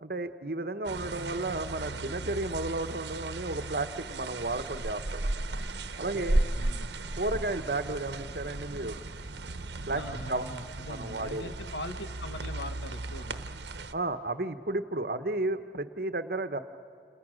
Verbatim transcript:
అంటే ఈ విధంగా ఉండడం వల్ల మన దినచర్య మొదలవడంలోనే ఒక ప్లాస్టిక్ మనం వాడకం చేస్తాం. అలాగే కూరగాయల బ్యాగులు గమనించారండి మీరు, ప్లాస్టిక్ కవర్ మనం వాడేది. పాలిథిన్ కవర్లే వాడతారు ఎక్కువగా. ఆ, అవి ఇప్పుడిప్పుడు అది ప్రతి దగ్గర